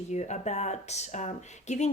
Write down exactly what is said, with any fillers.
you about um, giving